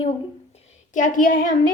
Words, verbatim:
होगी। क्या किया है हमने,